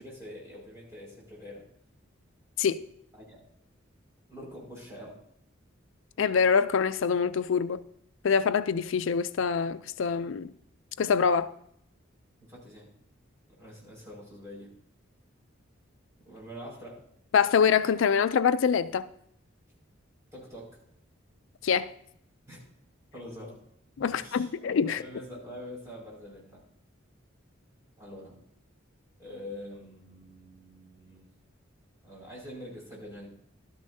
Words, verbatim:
Questo è, è ovviamente sempre vero. Sì, Ahia. L'orco Bosceo. è vero, l'orco non è stato molto furbo. Poteva farla più difficile questa, questa, questa prova. Infatti sì, non è, non è stato molto sveglio. Vuoi farmi un'altra? Basta, vuoi raccontarmi un'altra barzelletta? Toc toc. Chi è? Non lo so. Ma come? Vabbè, Questa, vabbè, questa è una barzelletta. Allora, ehm, allora Heisenberg sta piangendo,